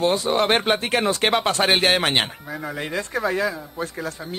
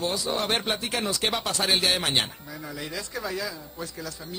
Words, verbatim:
A ver, platícanos, ¿qué va a pasar el día de mañana? Bueno, la idea es que vaya, pues que las familias